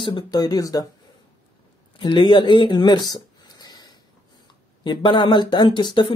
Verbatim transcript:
بالتايريز ده اللي هي الايه الميرسا، يبقى انا عملت انتي ستافيلوكوكس